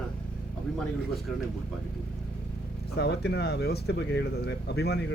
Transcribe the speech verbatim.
ಅಭಿಮಾನಿಗಳಿಗೋಸ್ಕರನೇ ಬುಟ್ ಆಗಿತ್ತು. ಅವತ್ತಿನ ವ್ಯವಸ್ಥೆ ಬಗ್ಗೆ ಹೇಳೋದಾದ್ರೆ ಅಭಿಮಾನಿಗಳು